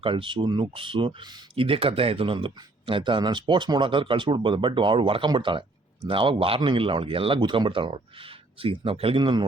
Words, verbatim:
ಕಳಿಸು ನುಗ್ಸು ಇದೇ ಕತೆ ಆಯಿತು ನಂದು ಆಯಿತಾ. ನಾನು ಸ್ಪೋರ್ಟ್ಸ್ ಮಾಡೋಕ್ಕಾದ್ರೆ ಕಳಿಸ್ಬಿಡ್ಬೋದು, ಬಟ್ ಅವಳು ಹೊಡ್ಕೊಂಬಿಡ್ತಾಳೆ. ಯಾವಾಗ ವಾರ್ನಿಂಗ್ ಇಲ್ಲ ಅವಳಿಗೆ, ಎಲ್ಲ ಗುದ್ಕೊಂಬಿಡ್ತಾಳೆ ಅವಳು. ಸಿ ನಾವು ಕೆಳಗಿಂದ